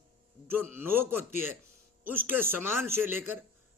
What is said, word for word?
जो नोक होती है उसके समान से लेकर